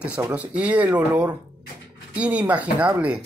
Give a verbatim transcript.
Qué sabroso. Y el olor inimaginable.